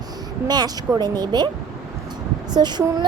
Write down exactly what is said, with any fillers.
Mash করে নেবে। So সুন্দর